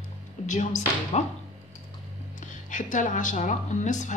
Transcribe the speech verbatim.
وتجيهم سليمة. حتى العشرة النصف